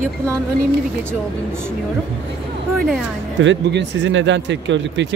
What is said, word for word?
yapılan önemli bir gece olduğunu düşünüyorum. Böyle yani. Evet, bugün sizi neden tek gördük peki?